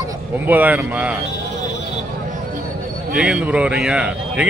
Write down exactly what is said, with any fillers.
ஒன்பதாயிரமா? எங்கேருந்து ப்ரோ வரீங்க?